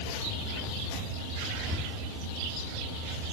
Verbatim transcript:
(no speech)